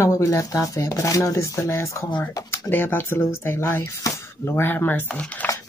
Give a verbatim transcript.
Where we left off at, but I know this is the last card. They're about to lose their life. Lord have mercy.